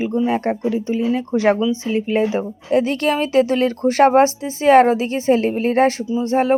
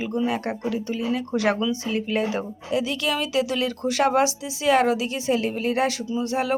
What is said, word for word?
গুলো এক এক করে তুলে নিয়ে খোসাগুন ছিলে ফেলে দেবো। এদিকে আমি তেঁতুলির খোসা বাছতেছি আর ওদিকে ছেলেপিলিরা শুকনো ঝালও